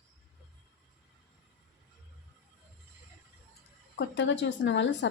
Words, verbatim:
కొత్తగా చూసిన వాళ్ళు